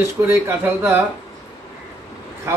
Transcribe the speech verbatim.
বিশেষ করে কাঁঠালটা